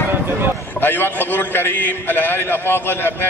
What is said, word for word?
أيها الحضور الكريم، الأهالي الأفاضل، أبناء